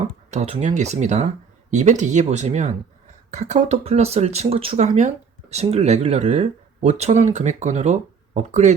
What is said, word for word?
더 중요한 게 있습니다. 이벤트 이에 보시면 카카오톡 플러스를 친구 추가하면 싱글 레귤러를 오천 원 금액권으로 업그레이드